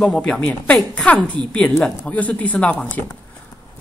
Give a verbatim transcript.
巩膜表面被抗体辨认，哦，又是第四道防线。